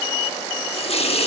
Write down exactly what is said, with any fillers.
(no speech)